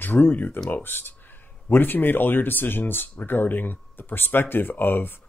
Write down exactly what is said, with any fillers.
drew you the most? What if you made all your decisions regarding the perspective of